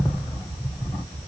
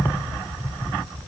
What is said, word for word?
(no speech)